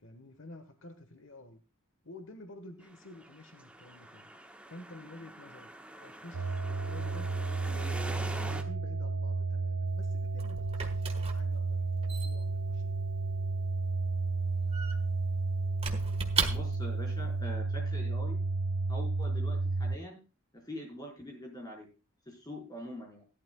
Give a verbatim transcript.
فاهمني؟ فانا فكرت في الاي اي، وقدامي برضو البي ال سي والاوتوميشن والكلام ده كله. فانت من وجهه نظرك مش الاثنين بعيد عن بعض تماما، بس الاثنين متخصصين حاجه اقدر اخش له على النقاش ده. بص يا باشا، آه، تراك الاي اي هو دلوقتي حاليا في اقبال كبير جدا عليه في السوق عموما يعني.